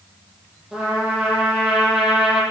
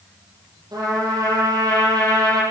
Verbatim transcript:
(no speech)